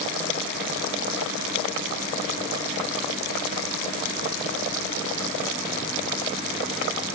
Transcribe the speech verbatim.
(no speech)